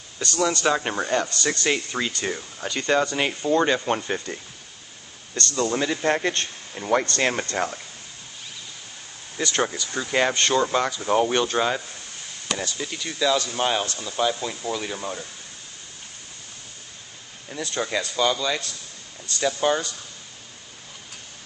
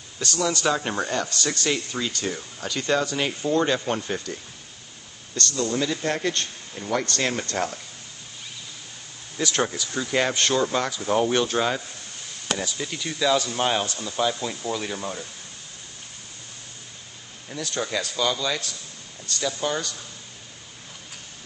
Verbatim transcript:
This is lens stock number F six eight three two, a two thousand eight Ford F one fifty. This is the limited package in white sand metallic. This truck is crew cab, short box with all-wheel drive, and has fifty-two thousand miles on the five point four liter motor. And this truck has fog lights and step bars,